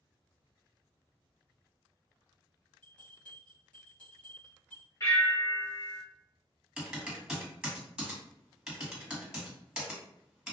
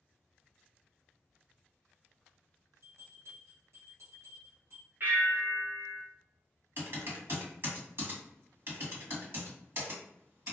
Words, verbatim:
(no speech)